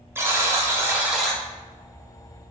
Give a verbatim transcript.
(no speech)